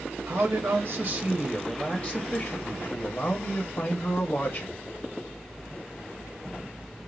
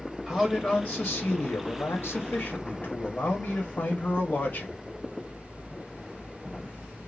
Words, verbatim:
How did Aunt Cecilia relax sufficiently to allow me to find her a lodging?